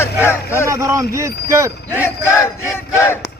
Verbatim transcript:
सनाधराम जीत कर जीत कर जीत कर